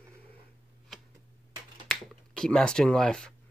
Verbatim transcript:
Keep mastering life.